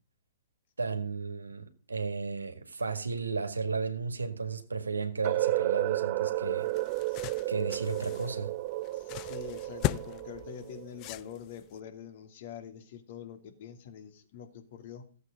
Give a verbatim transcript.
tan eh, fácil hacer la denuncia, entonces preferían quedarse callados antes que, que decir otra cosa. Sí, exacto, como que ahorita ya tienen el valor de poder denunciar y decir todo lo que piensan y lo que ocurrió.